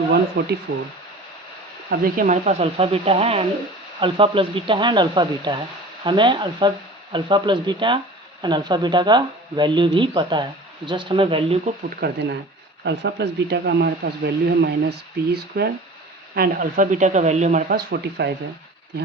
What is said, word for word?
One forty four. अब देखिए हमारे पास अल्फ़ा बीटा है, अल्फ़ा प्लस बीटा है एंड अल्फ़ा बीटा है। हमें alpha alpha plus beta and alpha beta का वैल्यू भी पता है, जस्ट हमें वैल्यू को पुट कर देना है। अल्फ़ा प्लस बीटा का हमारे पास वैल्यू है minus P square and alpha beta का वैल्यू हमारे पास फोर्टी फाइव है।